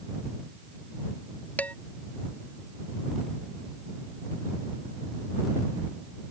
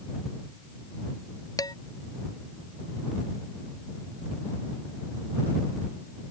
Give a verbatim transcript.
(no speech)